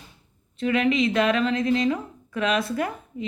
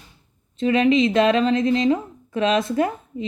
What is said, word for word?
చూడండి ఈ దారం అనేది నేను క్రాస్గా